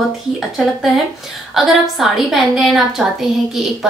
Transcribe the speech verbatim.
बहुत ही अच्छा लगता है। अगर आप साड़ी पहन रहे हैं, आप चाहते हैं कि एक